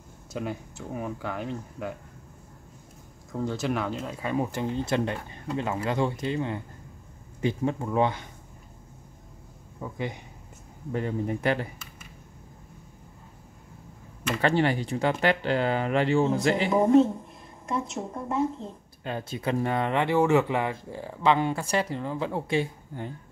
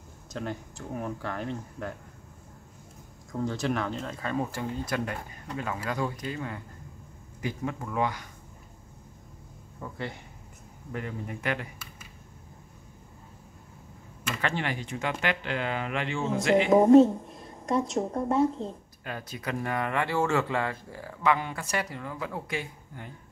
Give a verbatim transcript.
chân này, chỗ ngón cái mình đấy, không nhớ chân nào nhưng đại khái một trong những chân đấy nó bị lỏng ra thôi, thế mà tịt mất một loa. Ok, bây giờ mình đang test đây. Bằng cách như này thì chúng ta test uh, radio nó dễ. Bố mình, các chú các bác thì uh, chỉ cần uh, radio được là băng cassette thì nó vẫn ok đấy.